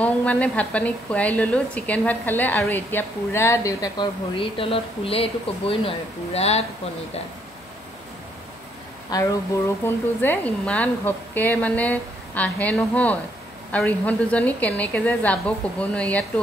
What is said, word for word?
মানে ভাত পানী খুৱাই ললো চিকেন ভাত খালে আৰু এতিয়া পুৰা দেউতাকৰ ভৰিৰ তলত খুলে এটো কবই নোৱাৰে পুৰা টোপনিটা আৰু বৰষুণটো যে ইমান ঘপকে মানে আহে নহয় আৰু ইহন দুজনী কেনেকে যে যাব কব নোৱাৰি ইয়াত